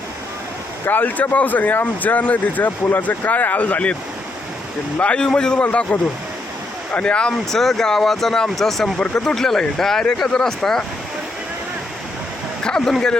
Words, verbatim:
कालच्या पावसाने आमच्या नदीच्या पुलाचे काय हाल झालेत ते लाईव्ह म्हणजे तुम्हाला दाखवतो. आणि आमचं गावाचा ना आमचा संपर्क तुटलेला आहे. डायरेक्टच रस्ता खांदून गेलेला